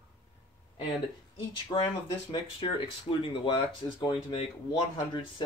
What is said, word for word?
And each gram of this mixture, excluding the wax, is going to make one hundred